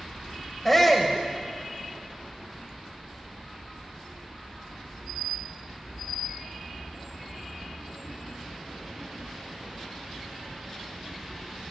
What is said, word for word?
Hey!